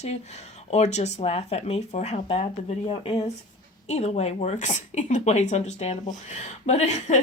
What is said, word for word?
to, or just laugh at me for how bad the video is. Either way works. Either way is understandable. But it